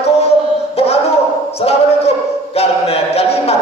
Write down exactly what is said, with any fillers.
Bu Anu, assalamualaikum. Karena kalimat